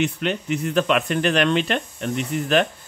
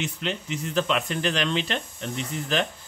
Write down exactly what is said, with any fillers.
display. This is the percentage ammeter and this is the